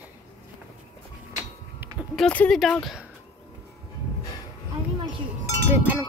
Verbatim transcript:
Go to the dog. I need my shoes. Good. I don't